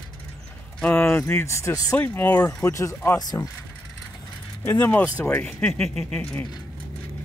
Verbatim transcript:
Uh, needs to sleep more, which is awesome in the most way.